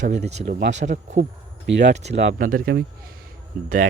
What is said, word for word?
বেঁধেছিল। মাছটা খুব বিরাট ছিল, আপনাদেরকে আমি দেখ